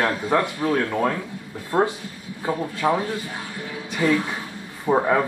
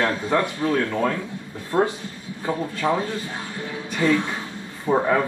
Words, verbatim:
Yeah, because that's really annoying. The first couple of challenges take forever.